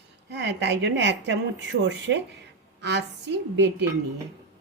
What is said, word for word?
হ্যাঁ, তাই জন্য এক চামচ সর্ষে আসছি বেটে নিয়ে।